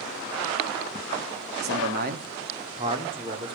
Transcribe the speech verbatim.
December ninth, harm to whoever's